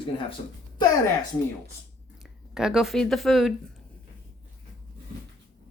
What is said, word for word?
He's gonna have some badass meals. Gotta go feed the food.